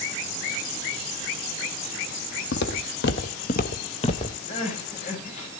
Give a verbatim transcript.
(no speech)